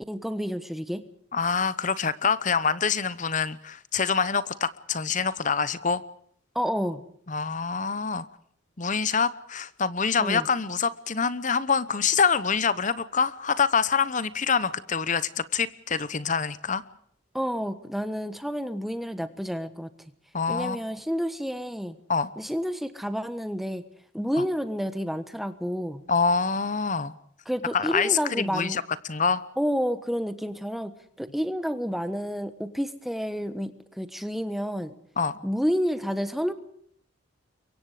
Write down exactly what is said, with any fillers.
인건비 좀 줄이게. 아, 그렇게 할까? 그냥 만드시는 분은 제조만 해놓고 딱 전시해놓고 나가시고. 어어. 아, 무인샵? 나 무인샵은 응. 약간 무섭긴 한데 한번 그럼 시작을 무인샵으로 해볼까? 하다가 사람 손이 필요하면 그때 우리가 직접 투입돼도 괜찮으니까. 어, 나는 처음에는 무인으로 나쁘지 않을 것 같아. 어, 왜냐면 신도시에, 근데 어, 신도시 가봤는데 무인으로 된 데가 되게 많더라고. 어, 어. 그래도 약간 일 인 가구 아이스크림 무인샵 많, 같은 거? 어, 그런 느낌처럼 또 일 인 가구 많은 오피스텔 위, 그 주이면 어. 무인을 다들 선호?